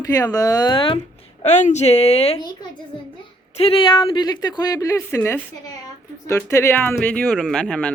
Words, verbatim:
Yapalım. Önce neyi koyacağız önce? Tereyağını birlikte koyabilirsiniz. Tereyağı. Dur, tereyağını veriyorum ben hemen.